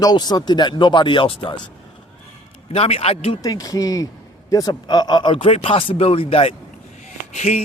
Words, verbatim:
knows something that nobody else does. You know what I mean? I do think he, there's a, a, a great possibility that he